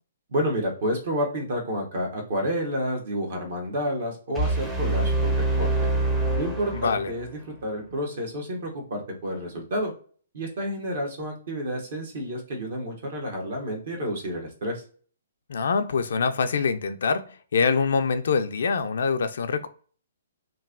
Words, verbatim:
Bueno, mira, puedes probar pintar con aca- acuarelas, dibujar mandalas o hacer collage con recortes. Lo Vale. importante es disfrutar el proceso sin preocuparte por el resultado. Y estas en general son actividades sencillas que ayudan mucho a relajar la mente y reducir el estrés. Ah, pues suena fácil de intentar. ¿Y hay algún momento del día, una duración